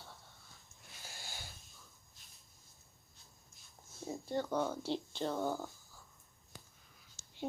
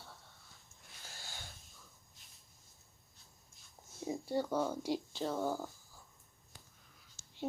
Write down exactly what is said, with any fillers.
힌트가 어딨죠?